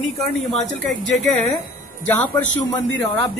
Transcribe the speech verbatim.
मणिकर्ण हिमाचल का एक जगह है जहाँ पर शिव मंदिर है और आप